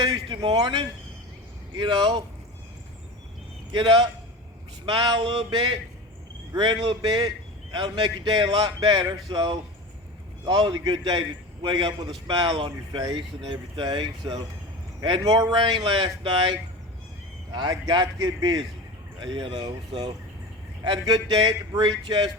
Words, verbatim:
Tuesday morning, you know, get up, smile a little bit, grin a little bit. That'll make your day a lot better. So, always a good day to wake up with a smile on your face and everything. So, had more rain last night. I got to get busy, you know. So, had a good day at the breach